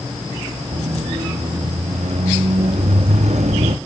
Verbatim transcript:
(no speech)